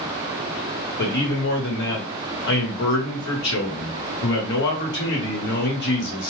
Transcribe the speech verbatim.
But even more than that, I am burdened for children who have no opportunity of knowing Jesus